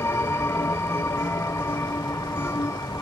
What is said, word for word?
(no speech)